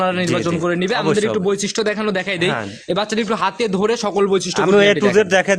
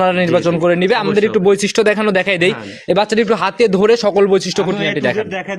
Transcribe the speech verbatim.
নির্বাচন করে নিবে। আমাদের একটু বৈশিষ্ট্য দেখানো দেখাই দেই, এই বাচ্চাটি একটু হাতে ধরে সকল বৈশিষ্ট্য গুলো দেখাই।